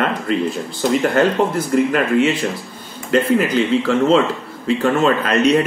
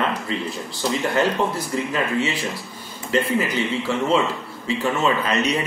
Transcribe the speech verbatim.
reagent. So with the help of these Grignard reagents, definitely we convert we convert aldehyde